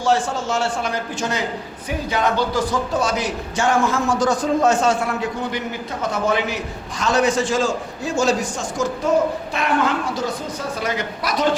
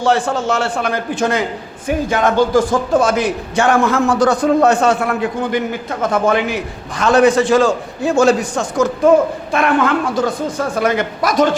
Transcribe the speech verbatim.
সাল্লাল্লাহু আলাইহি সাল্লামের পিছনে সেই যারা বলতো সত্যবাদী, যারা মুহাম্মদ রাসূলুল্লাহ সাল্লাল্লাহু আলাইহি সাল্লামকে কোনোদিন মিথ্যা কথা বলেনি, ভালোবেসেছিল এ বলে বিশ্বাস করত, তারা মুহাম্মদ রাসূল সাল্লাল্লাহু আলাইহি সাল্লামকে পাথর